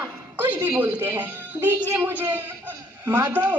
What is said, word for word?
कुछ भी बोलते हैं, दीजिए मुझे। माधव,